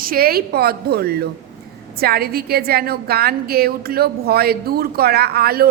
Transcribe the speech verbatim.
সেই পথ ধরল। চারিদিকে যেন গান গেয়ে উঠল ভয় দূর করা আলো